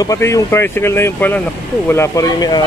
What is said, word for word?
Pati yung tricycle na yun pala, naku po, wala pa rin may